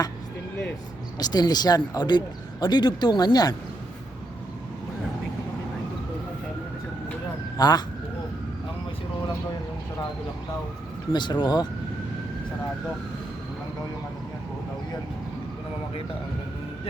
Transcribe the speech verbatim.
Stainless. Stainless yan. O di, o di dugtungan yan. Ha? Oo. Ang may siruho lang daw yan, yung sarado lang daw. May siruho? Sarado. Yung lang daw yung ano yan, buo daw yan. Hindi ko na makita.